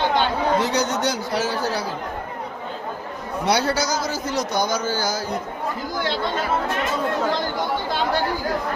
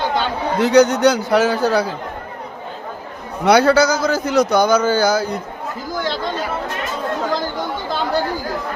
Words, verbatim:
দুই কেজি দেন, সাড়ে নয়শো রাখেন। নয়শো টাকা করে ছিল তো, আবার